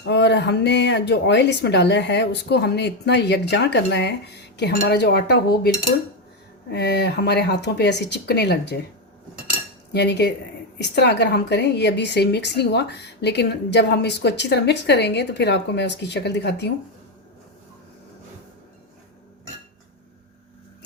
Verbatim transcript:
और हमने जो ऑयल इसमें डाला है उसको हमने इतना यकजा करना है कि हमारा जो आटा हो बिल्कुल हमारे हाथों पे ऐसे चिपकने लग जाए। यानी कि इस तरह अगर हम करें, ये अभी सही मिक्स नहीं हुआ, लेकिन जब हम इसको अच्छी तरह मिक्स करेंगे तो फिर आपको मैं उसकी शक्ल दिखाती हूँ।